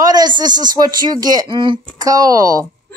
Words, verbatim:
Notice this is what you're getting, Cole.